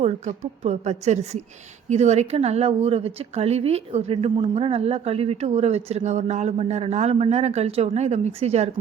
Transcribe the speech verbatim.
ஒரு கப்பு பச்சரிசி இது வரைக்கும் நல்லா ஊற வச்சு கழுவி ஒரு ரெண்டு மூணு முறை நல்லா கழுவிட்டு ஊற வச்சுருங்க. ஒரு நாலு மணி நேரம் நாலு மணி நேரம் கழிச்ச உடனே இதை மிக்ஸி ஜாருக்கு